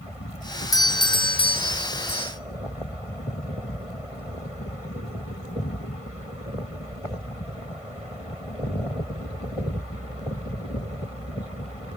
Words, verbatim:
(no speech)